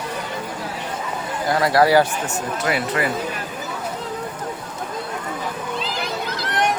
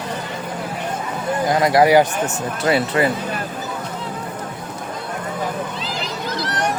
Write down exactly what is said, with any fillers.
এখানে গাড়ি আসতেছে, ট্রেন ট্রেন